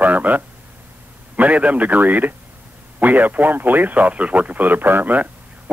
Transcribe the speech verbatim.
department. Many of them degreed. We have former police officers working for the department.